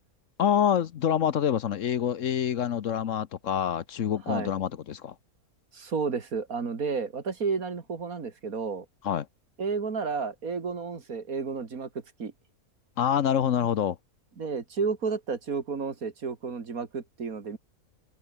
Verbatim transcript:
ああ、ドラマは例えばその英語、映画のドラマとか、中国語のはい。ドラマってことですか？そうです。あので、私なりの方法なんですけど、はい。英語なら英語の音声、英語の字幕付き。ああ、なるほど、なるほど。で、中国語だったら中国語の音声、中国語の字幕っていうので